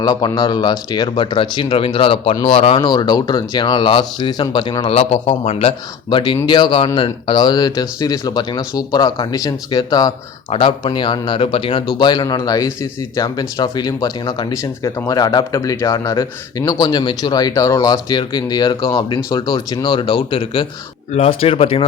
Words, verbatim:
நல்லா பண்ணார் last year. But Rachin Ravindra அதை பண்ணுவாரான்னு ஒரு டவுட் இருந்துச்சு. ஏன்னா லாஸ்ட் சீசன் பார்த்தீங்கன்னா நல்லா பர்ஃபார்ம் பண்ணல. பட் இந்தியாவுக்கு ஆடின அதாவது டெஸ்ட் சீரீஸில் பார்த்தீங்கன்னா சூப்பராக கண்டிஷன்ஸ்க்கு ஏற்ற அடாப்ட் பண்ணி ஆடினார். பார்த்தீங்கன்னா துபாயில் நடந்த ஐசிசி சாம்பியன்ஸ் ட்ராஃபிலையும் பார்த்தீங்கன்னா கண்டிஷன்ஸ்க்கு ஏற்ற மாதிரி அடாப்டபிலிட்டி ஆடினார். இன்னும் கொஞ்சம் மெச்சூர் ஆகிட்டாரோ லாஸ்ட் இயருக்கு இந்த இயருக்கும் அப்படின்னு சொல்லிட்டு ஒரு சின்ன ஒரு டவுட் இருக்குது. லாஸ்ட் இயர் பார்த்தீங்கன்னா